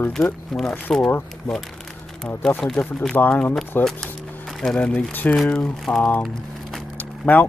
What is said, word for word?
It. We're not sure, but uh, definitely different design on the clips. And then the two um, mount